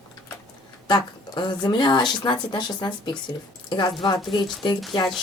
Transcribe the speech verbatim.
Так, земля шістнадцять на шістнадцять пікселів. Раз, два, три, чотири, п'ять,